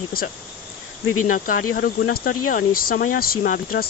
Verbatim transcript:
विभिन्न कार्यहरू गुणस्तरीय अनि समय सीमाभित्र